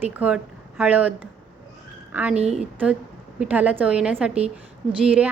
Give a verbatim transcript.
तिखट, हळद आणि इथं पिठाला चव येण्यासाठी जिरे